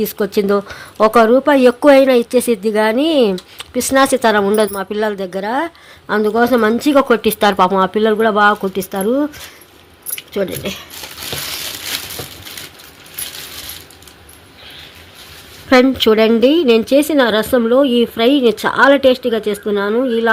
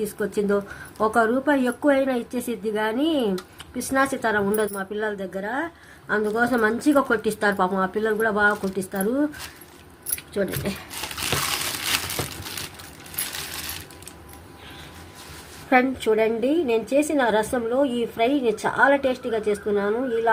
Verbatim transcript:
తీసుకొచ్చిందో ఒక రూపాయి ఎక్కువైనా ఇచ్చేసిద్ది కానీ పిస్నాసితనం ఉండదు మా పిల్లల దగ్గర. అందుకోసం మంచిగా కొట్టిస్తారు పాపం, మా పిల్లలు కూడా బాగా కొట్టిస్తారు. చూడండి ఫ్రెండ్స్, చూడండి నేను చేసిన రసంలో ఈ ఫ్రై నేను చాలా టేస్టీగా చేస్తున్నాను. ఇలా